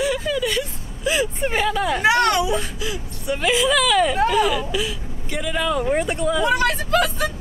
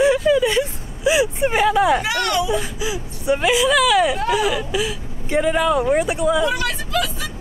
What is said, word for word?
It is. Savannah! No! Savannah! No! Get it out. Wear the gloves. What am I supposed to